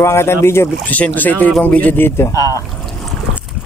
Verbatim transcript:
Huwag ka ng video, presento sa ito ibang video dito. Ah.